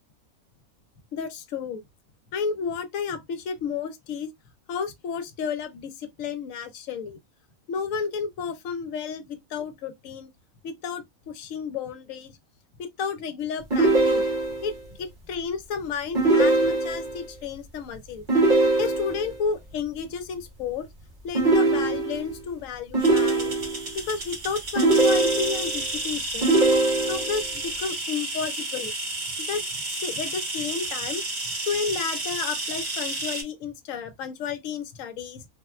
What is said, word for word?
That's true. And what I appreciate most is how sports develop discipline naturally. No one can perform well without routine, without pushing boundaries, without regular practice. It, it trains the mind as much as it trains the muscles. A student who engages in sports learns the val- learns to value balance because without punctuality and repetition, progress becomes impossible. That at the same time, student data applies punctually in stu- punctuality in studies,